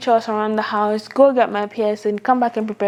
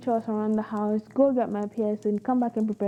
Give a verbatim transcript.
chores around the house, go get my P S and come back and prepare